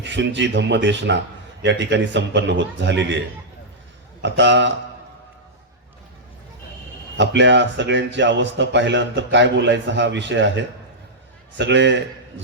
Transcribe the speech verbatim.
भिक्षूंची धम्मदेशना या ठिकाणी संपन्न होत झालेली आहे। आता आपल्या सगळ्यांची अवस्था पाहिल्यानंतर काय बोलायचा हा विषय आहे। सगळे